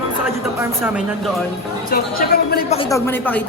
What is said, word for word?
Sa Kajit of Arms namin, nandoon. So, syempre, huwag mo na ipakita, huwag mo na ipakita.